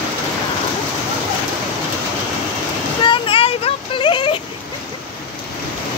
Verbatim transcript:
Sen ei voi please.